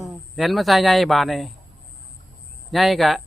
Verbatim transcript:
เรียนมาใส่ใหญ่บาทนี่ใหญ่กะ